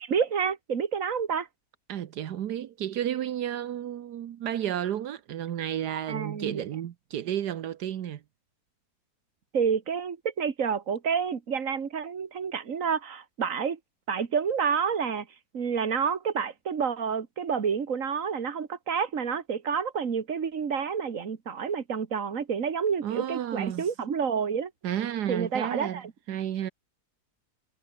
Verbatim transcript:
Chị biết ha, chị biết cái đó không ta? À, chị không biết, chị chưa đi Quy Nhơn bao giờ luôn á, lần này là À, chị định chị đi lần đầu tiên nè. thì cái signature của cái danh lam thắng thắng cảnh ờ, bãi bãi trứng đó là là nó cái bãi cái bờ cái bờ biển của nó là nó không có cát, mà nó sẽ có rất là nhiều cái viên đá mà dạng sỏi mà tròn tròn á chị, nó giống như kiểu cái quả Ồ, trứng khổng lồ vậy đó, thì à người ta ra gọi đó là là hay ha.